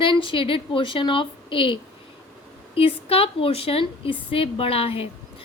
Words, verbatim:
Then shaded portion of ए, इसका portion इससे बड़ा है।